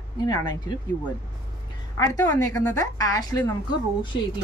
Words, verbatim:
ഇങ്ങനെയാണ് അതിൻ്റെ ഒരു വ്യൂ വരുന്നത്. അടുത്ത വന്നേക്കുന്നത് ആഷിൽ നമുക്ക് റോസ് ഷെയ്ഡിൽ